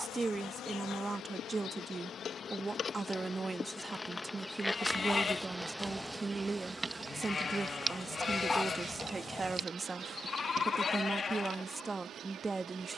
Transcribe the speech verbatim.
mysterious in Amaranta jilted you, or what other annoyance has happened to make you look as woebegone as old King Lear, sent adrift by his tender daughters to take care of himself, but that they might be lying stark and dead and